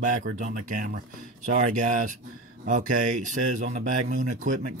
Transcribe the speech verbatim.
backwards on the camera. Sorry guys. Okay, it says on the Bagmoon equipment